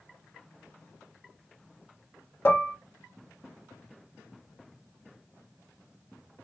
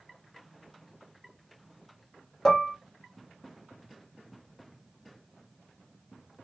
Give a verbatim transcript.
(no speech)